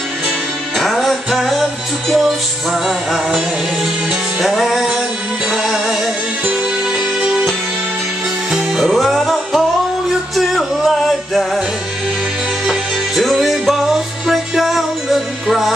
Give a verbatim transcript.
I have to close my eyes and hide. But when I hold you till I die, till we both break down and cry.